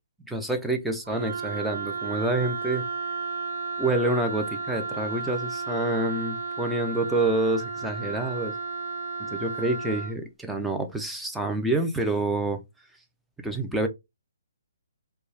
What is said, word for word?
Yo hasta creí que estaban exagerando, como esa gente huele una gotica de trago y ya se están poniendo todos exagerados. Entonces yo creí que, que era, no, pues estaban bien, pero, pero simplemente...